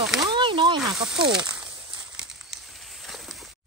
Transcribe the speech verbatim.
ดอกน้อยน้อยหากระปุก